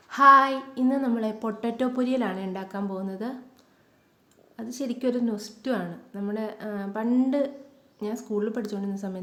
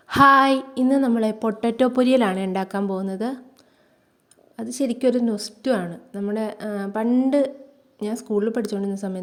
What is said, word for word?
Hi, ഇന്ന് നമ്മൾ potato പൊരിയലാണ് ഉണ്ടാക്കാൻ പോകുന്നത്. അത് ശരിക്കും ഒരു നൊസ്റ്റു ആണ്. നമ്മുടെ പണ്ട് ഞാൻ സ്കൂളിൽ പഠിച്ചുകൊണ്ടിരുന്ന സമയത്ത്